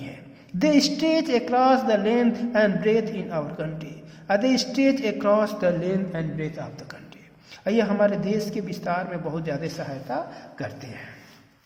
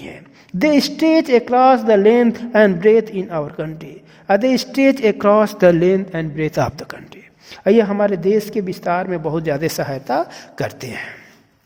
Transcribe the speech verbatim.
है। They stretch across the length and breadth in our country. They stretch across the length and breadth of the country. ये हमारे देश के विस्तार में बहुत ज़्यादा सहायता करते हैं।